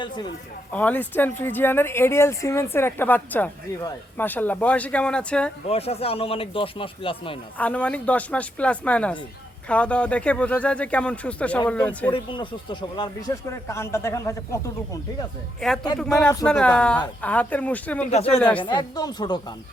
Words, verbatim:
হলিস্টেইন ফ্রিজিয়ানের ADL সিমেন্সের একটা বাচ্চা। জি ভাই মাশাআল্লাহ। বয়সে কেমন আছে? বয়স আছে আনুমানিক দশ মাস প্লাস মাইনাস। আনুমানিক দশ মাস প্লাস মাইনাস। খাওয়া দাওয়া দেখে বোঝা যায় যে কেমন সুস্থ সবল রয়েছে, পরিপূর্ণ সুস্থ সবল। আর বিশেষ করে কানটা দেখেন ভাই কতটুকু, ঠিক আছে এতটুকু মানে আপনার হাতের মুষ্টির মধ্যে চলে আসছে, একদম ছোট কান।